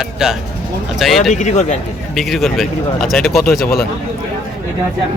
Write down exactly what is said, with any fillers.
আচ্ছা এটা বিক্রি করবে আর কি বিক্রি করবে আচ্ছা এটা কত হয়েছে বলেন এটা হচ্ছে